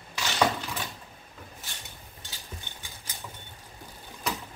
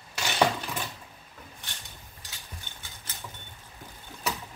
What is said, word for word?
(no speech)